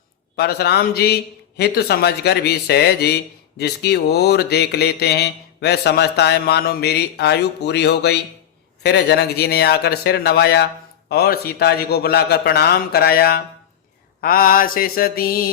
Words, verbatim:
परशुराम जी हित समझकर भी सहज ही जिसकी ओर देख लेते हैं वह समझता है मानो मेरी आयु पूरी हो गई। फिर जनक जी ने आकर सिर नवाया और सीता जी को बुलाकर प्रणाम कराया। आशीष दी